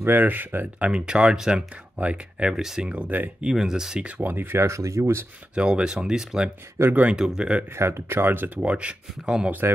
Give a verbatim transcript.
where uh, I mean charge them like every single day. Even the six watt, if you actually use the always on display, you're going to have to charge that watch almost every